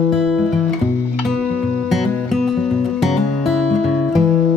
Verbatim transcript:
(no speech)